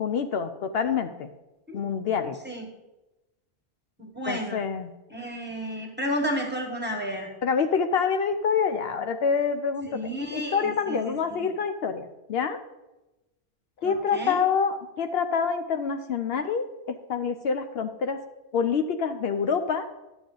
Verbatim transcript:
un hito totalmente, mundial. Sí. Bueno, Entonces, eh, pregúntame tú alguna vez. ¿pero viste que estaba bien en historia? Ya, ahora te pregunto. Sí, historia también, sí, sí, vamos sí. a seguir con historia, ¿ya? ¿Qué, okay. tratado, ¿Qué tratado internacional estableció las fronteras políticas de Europa